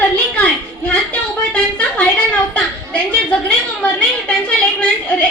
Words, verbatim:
ठरली काय ह्यात त्या उभयतांचा फायदा नव्हता. त्यांचे जगणे व मरणे त्यांच्या लेखनात